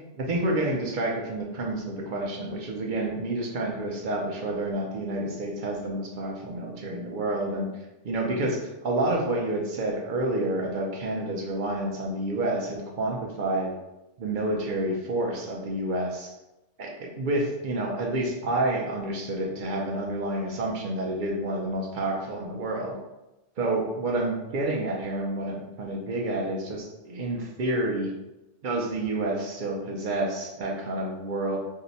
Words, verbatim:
I think we're getting distracted from the premise of the question, which was, again, me just trying to establish whether or not the United States has the most powerful military in the world. And, you know, because a lot of what you had said earlier about Canada's reliance on the U S had quantified the military force of the U S with, you know, at least I understood it to have an underlying assumption that it is one of the most powerful in the world. So what I'm getting at here and what I'm trying to dig at is just, in theory, does the U S still possess that kind of world